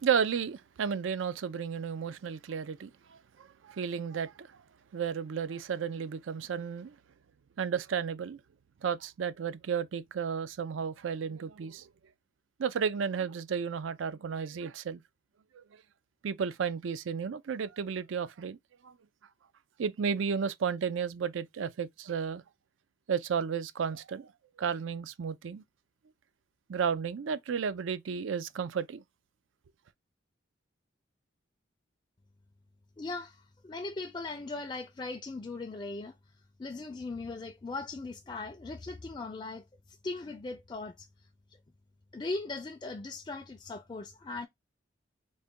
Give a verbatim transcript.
The early, I mean, rain also bring you know emotional clarity. Feeling that were blurry suddenly becomes un- understandable. Thoughts that were chaotic uh, somehow fell into peace. The fragrance helps the you know heart harmonize itself. People find peace in you know predictability of rain. It may be you know spontaneous, but it affects. Uh, it's always constant, calming, smoothing, grounding. That reliability is comforting. Yeah, many people enjoy like writing during rain, listening to music, watching the sky, reflecting on life, sitting with their thoughts. Rain doesn't uh, distract, it supports, and